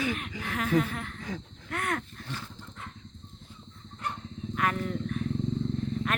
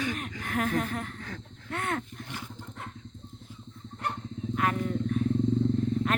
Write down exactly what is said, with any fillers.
อันอัน